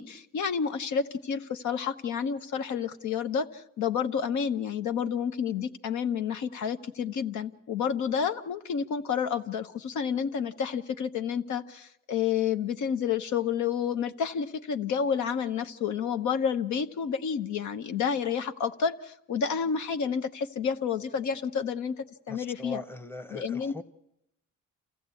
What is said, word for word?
يعني مؤشرات كتير في صالحك يعني وفي صالح الاختيار ده، ده برضه أمان، يعني ده برضه ممكن يدّيك أمان من ناحية حاجات كتير جدًا، وبرضه ده ممكن يكون قرار أفضل، خصوصًا إن أنت مرتاح لفكرة إن أنت آآ بتنزل الشغل ومرتاح لفكرة جو العمل نفسه، إن هو برّه البيت وبعيد يعني، ده هيريحك أكتر، وده أهم حاجة إن أنت تحس بيها في الوظيفة دي عشان تقدر إن أنت تستمر بس فيها، هو ال أ لإن الخو